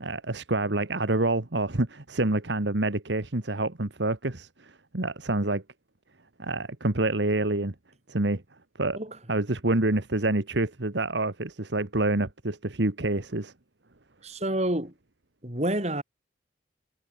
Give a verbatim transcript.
uh, ascribe like Adderall or similar kind of medication to help them focus. That sounds like uh, completely alien to me. But okay. I was just wondering if there's any truth to that, or if it's just like blowing up just a few cases. So when I